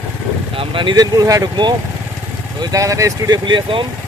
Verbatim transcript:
আমরা নিজেরপুর হয়ে ঢুকবো ওই জায়গাটা স্টুডিও খুলি আসলাম